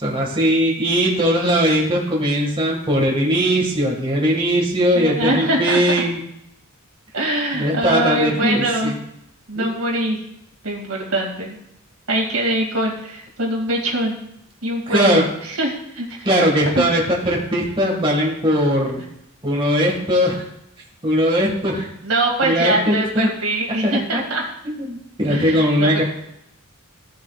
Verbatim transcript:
Son así, y todos los laberintos comienzan por el inicio, aquí es el inicio y aquí es el fin. No estaba tan difícil. Bueno, no morí, lo importante. Ahí quedé con, con un mechón y un cuello. Claro, claro que estas, estas tres pistas valen por uno de estos, uno de estos. No, pues ya te perdí. Fíjate con una...